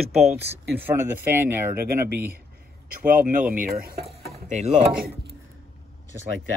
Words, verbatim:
bolts in front of the fan there, they're going to be twelve millimeter. They look just like that.